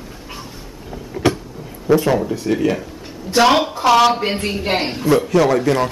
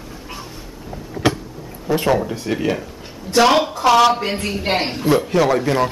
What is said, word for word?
What's wrong with this idiot? Don't call Benzie James. Look, he don't like being on